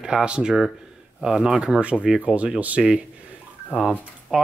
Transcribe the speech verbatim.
passenger uh, non-commercial vehicles that you'll see. Um,